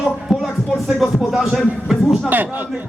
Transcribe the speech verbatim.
Polak w Polsce gospodarzem, bezłuż naturalny.